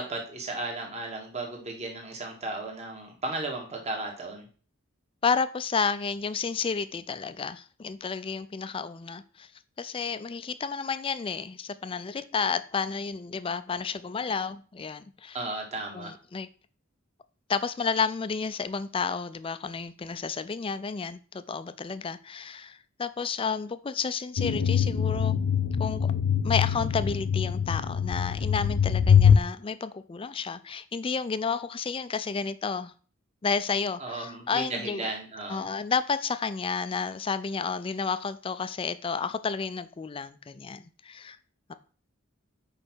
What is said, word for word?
Dapat isaalang-alang bago bigyan ng isang tao ng pangalawang pagkakataon? Para po sa'kin yung sincerity talaga, yun talaga yung pinakauna. Kasi makikita mo naman yan, eh, sa pananalita at paano yun 'di ba, paano siya gumalaw, yan. Oo, tama. Kung like tapos malalaman mo din yan sa ibang tao 'di ba, kung ano yung pinagsasabi niya ganyan, totoo ba talaga. Tapos, um, bukod sa sincerity siguro kung may accountability yung tao na inamin talaga niya na may pagkukulang siya. Hindi yung ginawa ko kasi yun kasi ganito, dahil sa'yo. Oo, may Ay hindi dahilan, oo. oo, dapat sa kanya na sabi niya, "Oh, ginawa ko 'to kasi ito, ako talaga yung nagkulang." Ganyan.